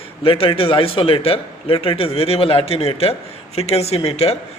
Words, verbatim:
later it is isolator, later it is variable attenuator, frequency meter,